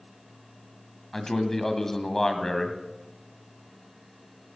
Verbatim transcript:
I joined the others in the library.